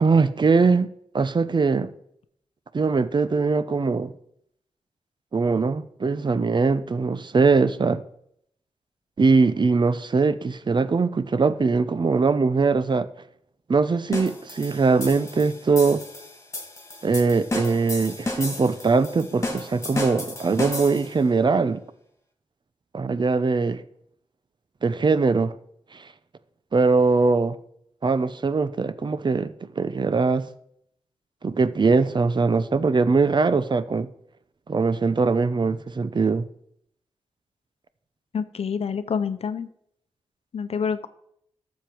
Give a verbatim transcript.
Ah, es que pasa que últimamente he tenido como, como unos pensamientos, no sé, o sea, y, y no sé, quisiera como escuchar la opinión como de una mujer, o sea, no sé si, si realmente esto eh, eh, es importante porque, o sea, como algo muy general, más allá de, del género, pero, ah, no sé, me gustaría como que, que me dijeras. ¿Tú qué piensas? O sea, no sé, porque es muy raro, o sea, con, como me siento ahora mismo en ese sentido. Ok, dale, coméntame. No te preocupes.